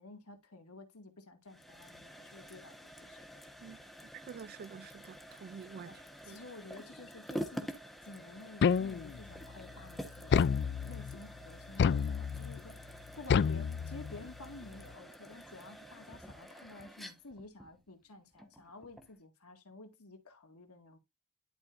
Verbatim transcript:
那条腿如果自己不想站起来，那就跌倒了。嗯，是的，是的，是的，同意，完全其实我觉得这就是最近几年内的一个比较快大的内心核心，就是说，不管别人，其实别人帮你也好，可能主要是大家想要看到的是你自己想要自己站起来，想要为自己发声，为自己考虑的那种